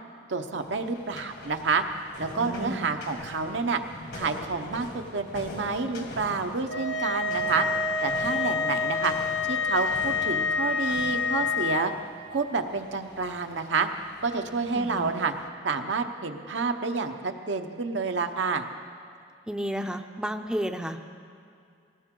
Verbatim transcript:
ตรวจสอบได้หรือเปล่านะคะแล้วก็เนื้อหาของเขาเนี่ยนะขายของมากจนเกินไปไหมหรือเปล่าด้วยเช่นกันนะคะแต่ถ้าแหล่งไหนนะคะที่เขาพูดถึงข้อดีข้อเสียพูดแบบเป็นกลางๆนะคะก็จะช่วยให้เราค่ะสามารถเห็นภาพได้อย่างชัดเจนขึ้นเลยละค่ะทีนี้นะคะบางเพจนะคะ